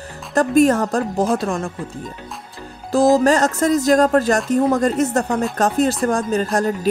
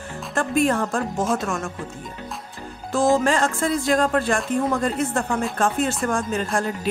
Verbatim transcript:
तब भी यहाँ पर बहुत रौनक होती है। तो मैं अक्सर इस जगह पर जाती हूँ, मगर इस दफ़ा मैं काफ़ी अरसे बाद, मेरे ख्याल है